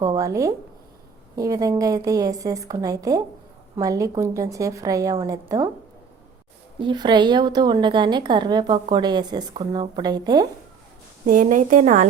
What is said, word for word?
వేసుకోవాలి. ఈ విధంగా అయితే వేసేసుకుని అయితే మళ్ళీ కొంచెం సేపు ఫ్రై అవనిద్దాం. ఈ ఫ్రై అవుతూ ఉండగానే కరివేపాకు కూడా వేసేసుకుందాం. ఇప్పుడైతే నేనైతే నాలుగు